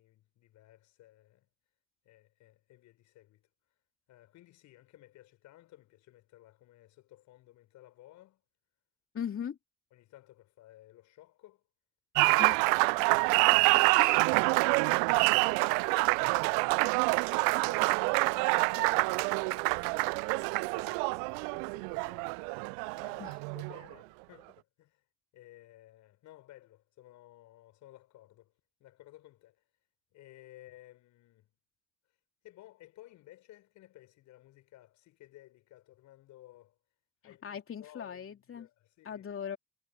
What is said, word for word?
diverse e, e, e via di seguito. Uh, quindi sì, anche a me piace tanto, mi piace metterla come sottofondo mentre lavoro, mm-hmm. ogni tanto per fare lo sciocco. E, no, bello, sono, sono d'accordo, d'accordo con te. E, e, boh, e poi invece che ne pensi della musica psichedelica, tornando ai Ah, i Pink Pink Floyd? Floyd? Sì. Adoro.